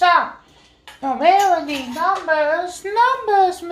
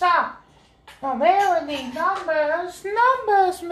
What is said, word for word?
Stop. No, Melody, numbers, numbers.